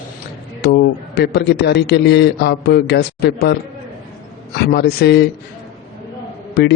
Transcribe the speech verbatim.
तो पेपर की तैयारी के लिए आप गैस पेपर हमारे से